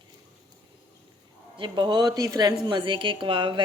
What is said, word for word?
ये बहुत ही फ्रेंड्स मज़े के कबाब